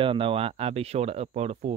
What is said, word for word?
Know I, I'll be sure to upload a full